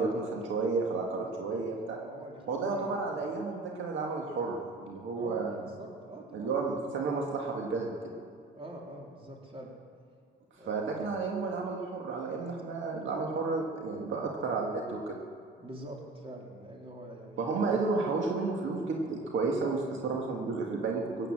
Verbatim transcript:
مثلًا شوية، فالعقارات شوية بتاع، ما هو ده يعتبر على أيامهم ده كان العمل الحُر، اللي هو بالضبط آه. اللي هو بتسمّي مصلحة بالبلدي كده. آه، آه، بالضبط فعلًا. فده كان على أيامهم العمل الحُر، على أيامنا إحنا العمل الحُر يعني بقى أكتر على النت وكده. بالضبط فعلًا، لإن هو يعني فهُم قدروا يحوّشوا منّه فلوس جد كويسة واستثمروا مثلًا جزء في البنك، جزء